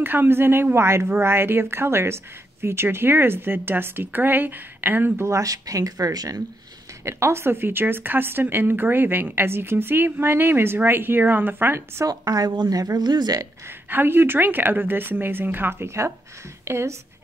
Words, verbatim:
comes in a wide variety of colors. Featured here is the dusty gray and blush pink version. It also features custom engraving. As you can see, my name is right here on the front, so I will never lose it. How you drink out of this amazing coffee cup is